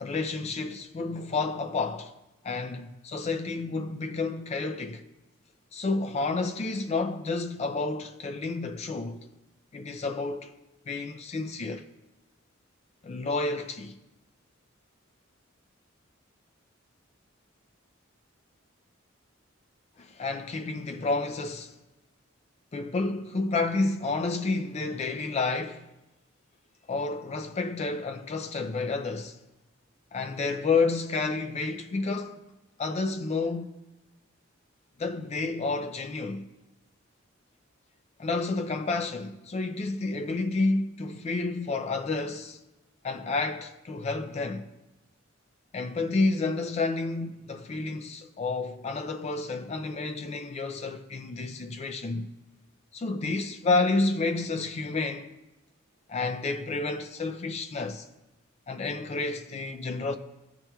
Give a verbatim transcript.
relationships would fall apart, and society would become chaotic. So, honesty is not just about telling the truth, it is about being sincere, loyalty. And keeping the promises. People who practice honesty in their daily life are respected and trusted by others, and their words carry weight because others know that they are genuine. And also the compassion. So, it is the ability to feel for others and act to help them. Empathy is understanding the feelings of another person and imagining yourself in this situation. So these values makes us humane, and they prevent selfishness and encourage the generosity.